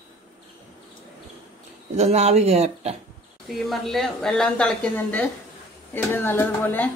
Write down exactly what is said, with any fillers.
ഇതൊന്ന് ആവി കയറട്ടെ. സ്റ്റീമറിൽ വെള്ളം തിളയ്ക്കുന്നുണ്ട്. ഇത് നല്ലതുപോലെ